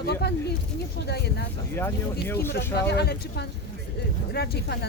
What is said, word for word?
Bo pan nie, nie podaje nazwy, ja nie, nie, nie usłyszałem, rozmawia, ale czy pan, raczej pana